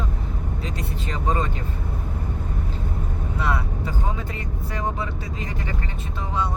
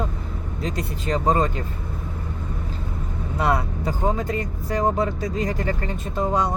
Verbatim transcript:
дві тисячі оборотів на тахометрі, це обороти двигателя коленчатого вала.